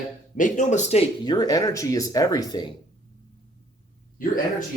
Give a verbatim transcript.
Make no mistake, your energy is everything. Your energy